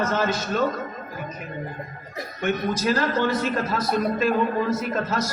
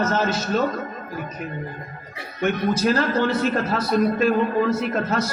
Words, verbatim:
हजार श्लोक लिखे हुए हैं। कोई पूछे ना कौन सी कथा सुनते हो, कौन सी कथा